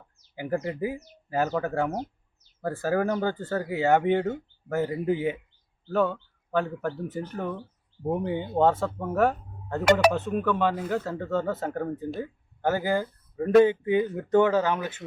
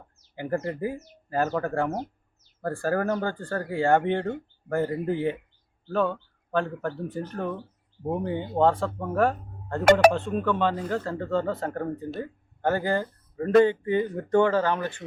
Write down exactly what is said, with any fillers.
వెంకటరెడ్డి, నేలకోట గ్రామం. మరి survey number వచ్చేసరికి యాభై ఏడు బై రెండు ఏలో వాళ్ళకి పద్దెనిమిది సెంట్లు భూమి వారసత్వంగా, అది కూడా పశుకుంకమాన్యంగా తండ్రి ద్వారా సంక్రమించింది. అలాగే రెండో వ్యక్తి మిర్తివాడ రామలక్ష్మి